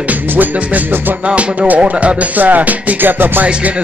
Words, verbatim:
with the Mister Phenomenal on the other side. He got the mic in his